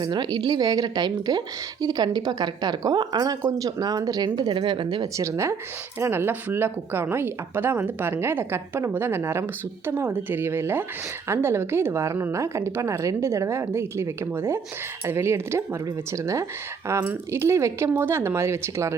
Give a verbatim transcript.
வந்துடும். இட்லி வேகிற டைமுக்கு இது கண்டிப்பாக கரெக்டாக இருக்கும். ஆனால் கொஞ்சம் நான் வந்து ரெண்டு தடவை வந்து வச்சுருந்தேன். ஏன்னா நல்லா ஃபுல்லாக குக் ஆகணும். அப்போ தான் வந்து பாருங்கள், இதை கட் பண்ணும்போது அந்த நரம்பு சுத்தமாக வந்து தெரியவே இல்லை. அந்த அளவுக்கு இது வரணும்னா கண்டிப்பாக நான் ரெண்டு தடவை வந்து இட்லி வைக்கும் போது அதை வெளியே எடுத்துகிட்டு மறுபடியும் வச்சுருந்தேன். இட்லி வைக்கும் போது அந்த மாதிரி வச்சுக்கலாம்.